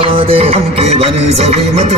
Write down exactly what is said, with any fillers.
दे हमकी बनी सभी मत